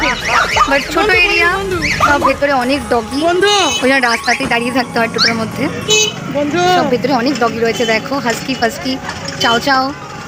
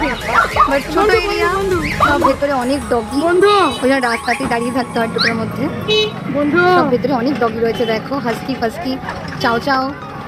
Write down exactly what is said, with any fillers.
But ছোট area, সব ভেতরে অনেক ডগি, ওই জন্য রাস্তাতেই দাঁড়িয়ে থাকতে হয় টোটোর মধ্যে। সব ভেতরে অনেক ডগি রয়েছে, দেখো হাস্কি ফাস্কি, চাও চাও,